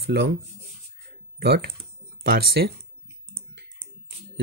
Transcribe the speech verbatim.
long dot parse